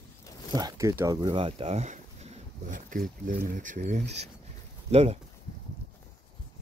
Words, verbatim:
Oh, good dog, we've had that. Good learning experience. Lola.